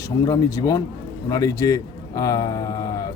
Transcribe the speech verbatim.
সংগ্রামী জীবন, ওনার এই যে